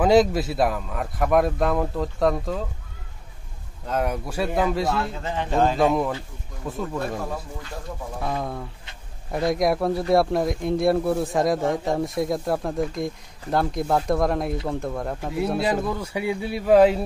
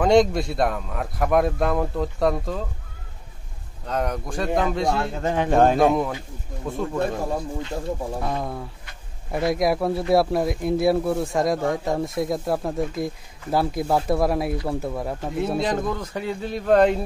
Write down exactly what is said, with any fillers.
অনেক বেশি দাম, আর খাবারের দাম তো অত্যন্ত, আর গোশের দাম বেশি, দাম প্রচুর পরিমাণে। এটাকে এখন যদি আপনার ইন্ডিয়ান গরু ছাড়িয়ে দেয় তাহলে সেক্ষেত্রে আপনাদের কি দাম কি বাড়তে পারে নাকি কমতে পারে? আপনাদের ইন্ডিয়ান গরু ছাড়িয়ে দিলি বা